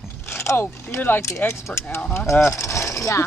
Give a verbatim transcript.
Oh, you're like the expert now, huh? Uh, yeah.